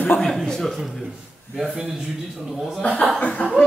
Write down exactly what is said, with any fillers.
Wer findet Judith und Rosa?